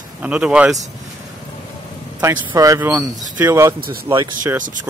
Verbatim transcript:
And otherwise, thanks for everyone. Feel welcome to like, share, subscribe.